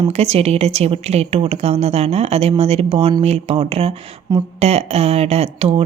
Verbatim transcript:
നമുക്ക് ചെടിയുടെ ചുവട്ടിൽ ഇട്ട് കൊടുക്കാവുന്നതാണ്. അതേമാതിരി ബോൺ മീൽ പൗഡർ, മുട്ടയുടെ തോട്